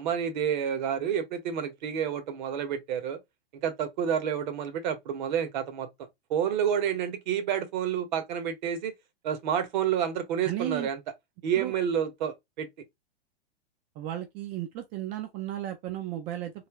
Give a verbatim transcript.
అంబానీదే గారు ఎప్పుడైతే మనకి ఫ్రీగా ఇవ్వటం మొదలుపెట్టారో, ఇంకా తక్కువ ధరలో ఇవ్వటం మొదలుపెట్టి అప్పుడు మొదలైంది కథ మొత్తం. ఫోన్‌లు గూడా ఏంటంటే కీప్యాడ్ ఫోన్‌లు పక్కన పెట్టేసి ఆహ్, స్మార్ట్ ఫోన్‌లు అందరూ కానీ కొనేసుకున్నారు ఎంత ఇప్పుడు ఈఎంఐలతో పెట్టి. వాళ్ళకి ఇంట్లో తినడానికి ఉన్నా లేకపోయినా మొబైల్ అయితే